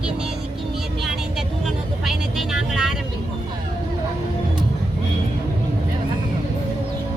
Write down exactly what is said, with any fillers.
இன்னைக்கு நேர்மையான இந்த தூரநோக்கு பயணத்தை நாங்கள் ஆரம்பிப்போம்.